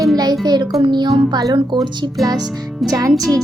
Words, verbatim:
লাইফে এরকম নিয়ম পালন করছি, প্লাস জানছি